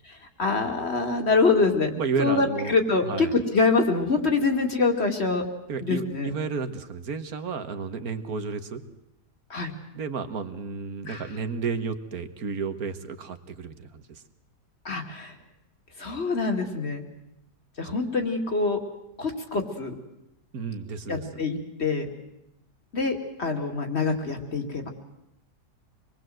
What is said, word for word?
ああ、なるほどですね。ま、いわゆそうなってくるあのると、はい。結構違いますね。もうほんとに全然違う会社てか、いですね。いわゆるなんてんすかね、前者はあの、ね年功序列はい。で、まあまあ、うーん、なんか年齢によって給料ベースが変わってくるみたいな感じです。あ、そうなんですね。じゃ、ほんとにこう、コツコツうん、ですです。やっていって、で、あの、ま、長くやっていけば